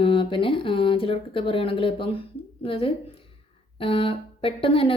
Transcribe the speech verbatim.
പിന്നെ ചിലർക്കൊക്കെ പറയുകയാണെങ്കിൽ ഇപ്പം അതായത് പെട്ടെന്ന് തന്നെ